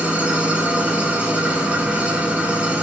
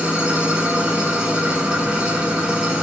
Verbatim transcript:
(no speech)